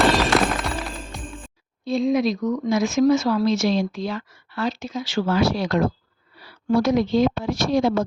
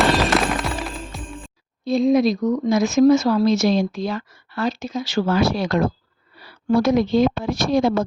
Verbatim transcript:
ಎಲ್ಲರಿಗೂ ನರಸಿಂಹಸ್ವಾಮಿ ಜಯಂತಿಯ ಆರ್ಥಿಕ ಶುಭಾಶಯಗಳು. ಮೊದಲಿಗೆ ಪರಿಚಯದ ಬಗ್ಗೆ